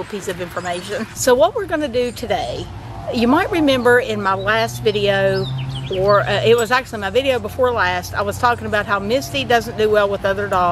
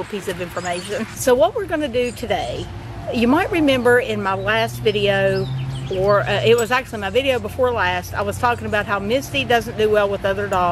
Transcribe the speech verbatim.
piece of information. So what we're going to do today, you might remember in my last video, or uh, it was actually my video before last, I was talking about how Misty doesn't do well with other dogs.